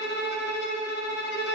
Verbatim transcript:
(no speech)